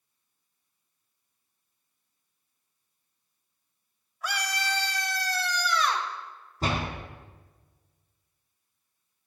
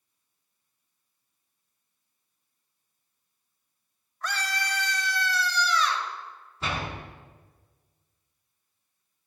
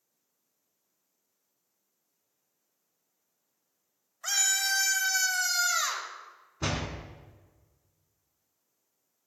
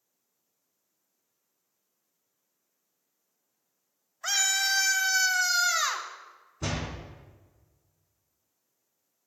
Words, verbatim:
(no speech)